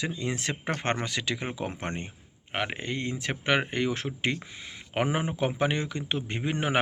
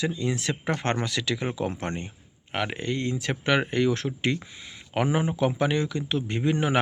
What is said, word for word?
Incepta pharmaceutical company. আর এই ইনসেপ্টার এই ওষুধটি অন্যান্য কোম্পানিও কিন্তু বিভিন্ন